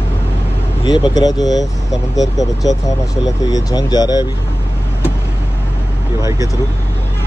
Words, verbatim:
ये बकरा जो है समंदर का बच्चा था माशाल्लाह से, ये जंग जा रहा है अभी ये भाई के थ्रू।